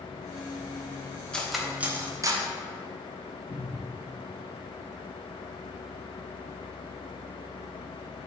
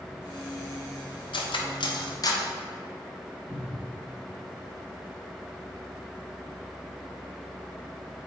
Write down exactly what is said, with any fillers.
(no speech)